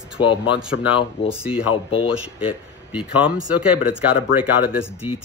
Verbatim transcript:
twelve months from now. We'll see how bullish it becomes, okay? But it's got to break out of this D